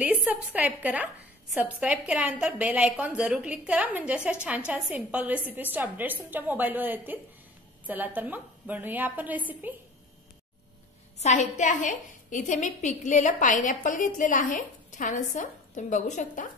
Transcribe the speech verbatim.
Please subscribe करा. Subscribe केल्यानंतर bell icon जरूर क्लिक करा म्हणजे अशा छान छान सिंपल रेसिपीजचे अपडेट्स तुमच्या मोबाईलवर येतील. चला तर मग बनवूया आपण रेसिपी. साहित्य आहे, इथे मी पिकलेलं पाइनएपल घेतलेलं आहे. छान असं तुम्ही बघू शकता.